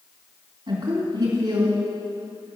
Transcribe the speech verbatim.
A completely